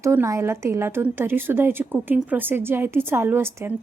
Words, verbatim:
तो ना याला तेलातून, तरीसुद्धा ह्याची कुकिंग प्रोसेस जी आहे ती चालू असते आणि